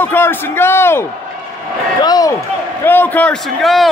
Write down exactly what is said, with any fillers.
Go, Carson, go! Go! Go, Carson, go!